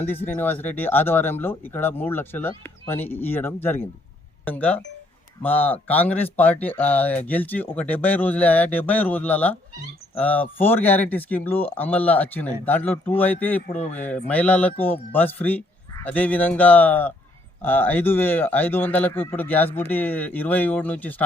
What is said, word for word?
నంది శ్రీనివాసరెడ్డి ఆధ్వర్యంలో ఇక్కడ మూడు లక్షల పని ఇవ్వడం జరిగింది. విధంగా మా కాంగ్రెస్ పార్టీ గెలిచి ఒక డెబ్బై రోజులే డెబ్బై రోజుల ఫోర్ గ్యారెంటీ స్కీమ్లు అమల్లో వచ్చినాయి. దాంట్లో టూ అయితే ఇప్పుడు మహిళలకు బస్ ఫ్రీ, అదేవిధంగా ఐదు వే ఐదు వందలకు ఇప్పుడు గ్యాస్ బుట్టి ఇరవై ఏడు నుంచి స్టార్ట్